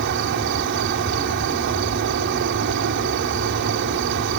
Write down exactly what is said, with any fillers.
(no speech)